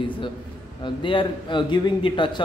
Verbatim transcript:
They are uh, giving the touch